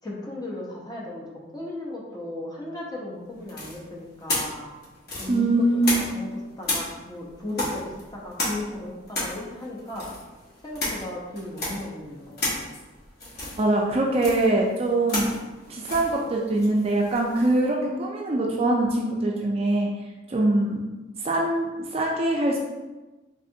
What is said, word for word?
제품들로 다 사야 되고 이제 뭐 꾸미는 것도 한 가지로만 꾸미면 안 됐으니까 뭐 이것도 샀다가 저것도 샀다가 뭐 보드도 샀다가 그것도 샀다가 이렇게 하니까 생각보다 돈이 많이 드는 거예요. 맞아. 그렇게 좀 비싼 것들도 있는데 약간 그렇게 꾸미는 거 좋아하는 친구들 중에 좀 싼, 싸게 할 수